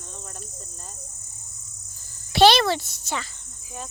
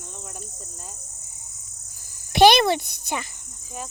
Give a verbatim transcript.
உடம்பு சரியில்லை. பேய் பிடிச்சா